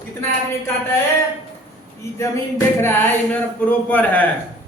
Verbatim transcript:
कितना आदमी कहता है ये जमीन देख रहा है ये मेरा प्रॉपर है,